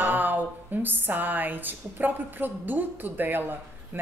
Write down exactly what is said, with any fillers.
um site, o próprio produto dela,